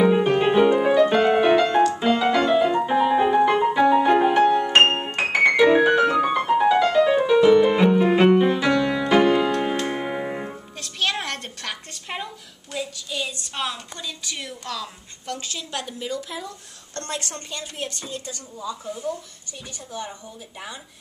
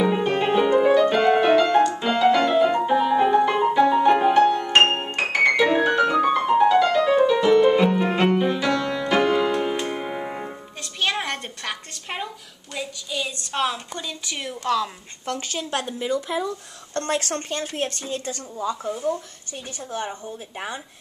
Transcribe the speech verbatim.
Which is um, put into um, function by the middle pedal. Unlike some pianos we have seen, it doesn't lock over, so you just have to know how to hold it down.